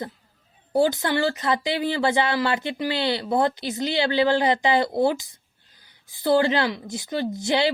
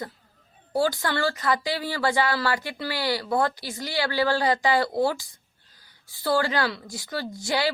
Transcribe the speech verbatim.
Oats हम लोग खाते भी हैं, बाजार मार्केट में बहुत इजीली अवेलेबल रहता है ओट्स। सोरगम जिसको जय